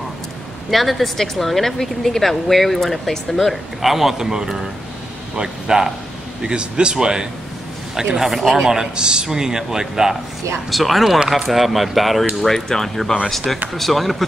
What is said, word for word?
Now that the stick's long enough, we can think about where we want to place the motor. I want the motor like that, because this way I can have an arm on it, swinging it like that. Yeah. So I don't want to have to have my battery right down here by my stick. So I'm going to put